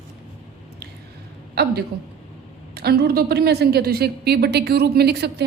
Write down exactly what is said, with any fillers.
अब देखो under root दो परिमेय संख्या तो इसे पी बटे क्यू रूप में लिख सकते हैं।